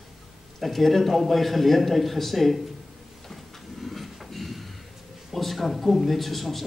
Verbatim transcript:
Ek het dit al by geleentheid gesê, ons kan kom net soos ons